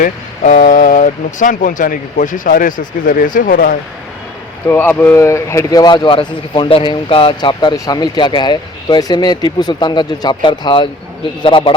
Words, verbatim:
नुकसान पहुंचाने की कोशिश आरएसएस के ज़रिए से हो रहा है। तो अब हेडगेवार जो आरएसएस के फाउंडर हैं उनका चैप्टर शामिल किया गया है, तो ऐसे में टीपू सुल्तान का जो चैप्टर था ज़रा बड़ा